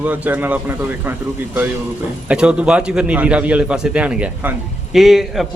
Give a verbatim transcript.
ਉਹਦਾ ਚੈਨਲ ਆਪਣੇ ਤੋਂ ਵੇਖਣਾ ਸ਼ੁਰੂ ਕੀਤਾ ਜੀ ਉਦੋਂ ਤੋਂ। ਅੱਛਾ, ਉਹ ਤੋਂ ਬਾਅਦ 'ਚ ਫਿਰ ਨੀਲੀ ਰਾਵੀ ਵਾਲੇ ਪਾਸੇ ਧਿਆਨ ਗਿਆ। ਹਾਂਜੀ। ਇਹ